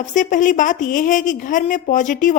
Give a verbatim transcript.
सबसे पहली बात यह है कि घर में पॉजिटिव